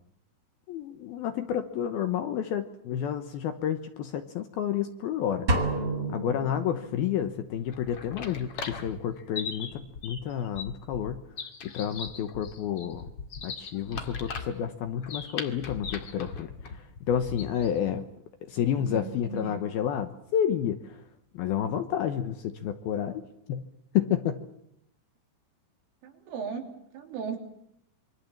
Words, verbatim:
Na temperatura normal, ela já, já, você já perde tipo setecentas calorias por hora. Agora na água fria, você tende a perder até mais, porque seu corpo perde muita, muita, muito calor. E para manter o corpo ativo, o seu corpo precisa gastar muito mais caloria para manter a temperatura. Então assim, é, é, seria um desafio entrar na água gelada? Seria. Mas é uma vantagem se você tiver coragem. Tá bom, tá bom.